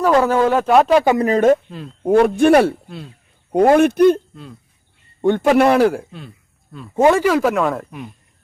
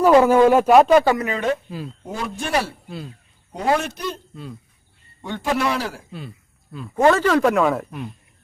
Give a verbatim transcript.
എന്ന് പറഞ്ഞ പോലെ ടാറ്റ കമ്പനിയുടെ ഒറിജിനൽ ക്വാളിറ്റി ഉൽപ്പന്നമാണിത്. ക്വാളിറ്റി ഉൽപ്പന്നമാണ്.